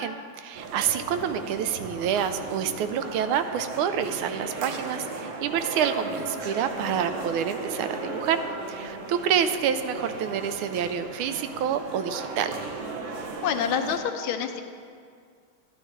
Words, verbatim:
Bien. Así cuando me quede sin ideas o esté bloqueada, pues puedo revisar las páginas y ver si algo me inspira para poder empezar a dibujar. ¿Tú crees que es mejor tener ese diario en físico o digital? Bueno, las dos opciones